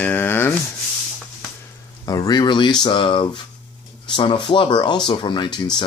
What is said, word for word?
And a re-release of Son of Flubber, also from nineteen seventy.